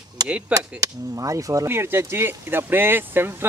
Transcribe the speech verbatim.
Eight back மாறி four அடிச்சாச்சு. இது அப்படியே சென்டர்